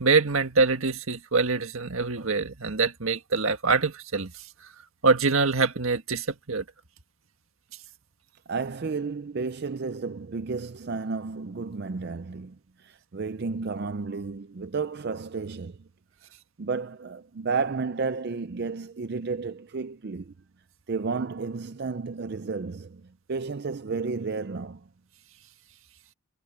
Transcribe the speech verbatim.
Bad mentality seeks validation everywhere, and that make the life artificial. Original happiness disappeared. I feel patience is the biggest sign of good mentality, waiting calmly without frustration. But uh, bad mentality gets irritated quickly. They want instant results. Patience is very rare now.